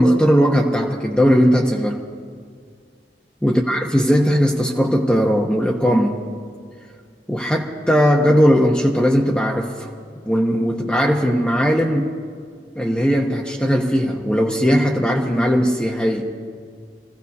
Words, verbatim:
مختار الواجهة بتاعتك الدولة اللي انت هتسافرها، وتبقى عارف ازاي تحجز تذكرة الطيران والإقامة، وحتى جدول الأنشطة لازم تبقى عارف، وتبقى عارف المعالم اللي هي انت هتشتغل فيها، ولو سياحة تبقى عارف المعالم السياحية.